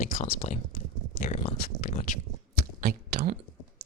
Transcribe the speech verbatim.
like cosplay every month, pretty much. I don't